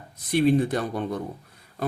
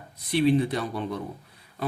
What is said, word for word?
C বিন্দুতে অঙ্কন করব।